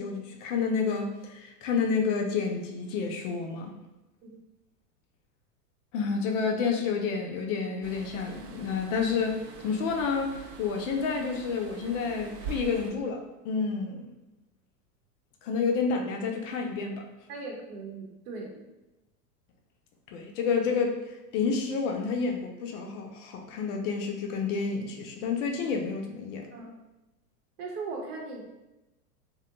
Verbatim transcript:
看的那个看的那个剪辑解说嘛。啊，这个电视有点有点有点吓人。嗯，但是怎么说呢？我现在就是我现在不一个人住了，嗯，可能有点胆量再去看一遍吧。那也可以，对。对，这个这个林诗婉她演过不少好好看的电视剧跟电影，其实，但最近也没有怎么演。但是我看你